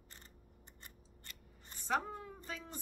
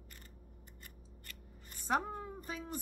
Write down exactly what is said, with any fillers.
Some things